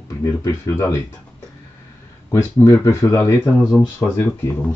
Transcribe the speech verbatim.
o primeiro perfil da letra. Com esse primeiro perfil da letra nós vamos fazer o que? Vamos